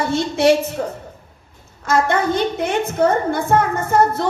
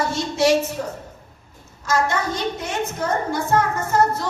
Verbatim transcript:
ही तेच कर, आता ही तेच कर, नसा नसा जो